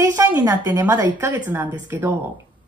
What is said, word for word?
正社員になってね、まだいっかげつなんですけど、